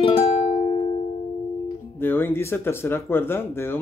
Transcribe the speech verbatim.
Dedo índice, tercera cuerda, dedo